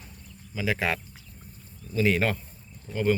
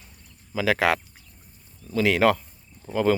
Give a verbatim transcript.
บรรยากาศมื้อนี้เนาะผมว่าเบิ่ง